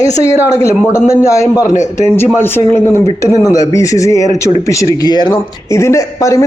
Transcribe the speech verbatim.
S I ആണെങ്കിലും മുടന്ന ന്യായം പറഞ്ഞ് രഞ്ജി മത്സരങ്ങളിൽ നിന്നും വിട്ടുനിന്നത് ബി സി സി ഐ ഏറെ ചൊടിപ്പിച്ചിരിക്കുകയായിരുന്നു. ഇതിന്റെ പരിമിതി